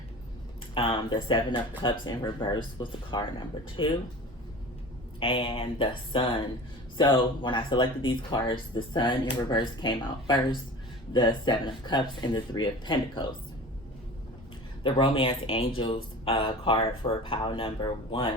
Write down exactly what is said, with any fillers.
Um, the Seven of Cups in reverse was the card number two. And the Sun. So when I selected these cards, the Sun in reverse came out first, the Seven of Cups, and the Three of Pentacles. The Romance Angels uh, card for pile number one